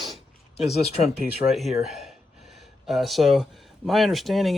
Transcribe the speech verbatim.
is this trim piece right here. Uh, so my understanding